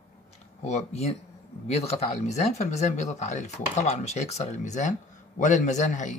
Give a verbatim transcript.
هو بيضغط على الميزان، فالميزان بيضغط عليه لفوق. طبعا مش هيكسر الميزان ولا الميزان هي